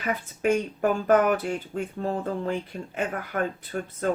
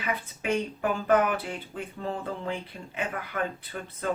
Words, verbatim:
have to be bombarded with more than we can ever hope to absorb.